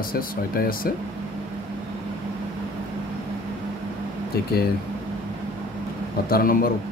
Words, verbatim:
আছে ছয়টাই আছে গতিকে সতেরো নম্বৰ